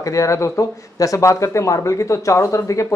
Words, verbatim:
दिया रहा है दोस्तों। जैसे बात करते हैं मार्बल की, तो चारों तरफ देखिए